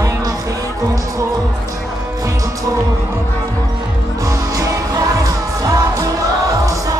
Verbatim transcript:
Geen controle, geen controle.